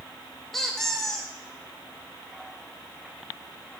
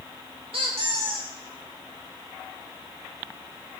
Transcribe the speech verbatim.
(no speech)